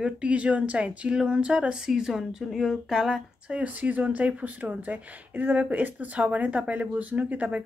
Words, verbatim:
यो T zone चाहिँ चिल्लो हुन्छ र सी जोन जुन यो काला छ यो सी जोन चाहिँ फुस्रो हुन्छ। यदि तपाईको यस्तो छ भने तपाईले बुझ्नु कि तपाईको